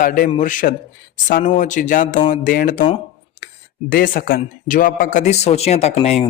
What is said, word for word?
ਸਾਡੇ ਮੁਰਸ਼ਦ ਸਾਨੂੰ ਉਹ ਚੀਜ਼ਾਂ ਤੋਂ ਦੇਣ ਤੋਂ ਦੇ ਸਕਣ ਜੋ ਆਪਾਂ ਕਦੀ ਸੋਚੀਆਂ ਤੱਕ ਨਹੀਂ।